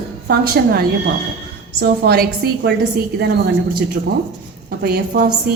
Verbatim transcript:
Function value பார்ப்போம். So for X equal to சிக்கு தான் நம்ம கண்டுபிடிச்சிட்ருக்கோம். அப்போ எஃப் ஆஃப் சி